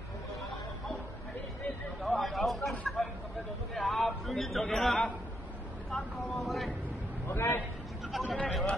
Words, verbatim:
終於做咗啦！三個喎，我哋。OK。